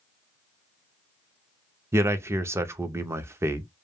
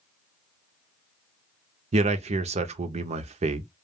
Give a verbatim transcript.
Yet I fear such will be my fate.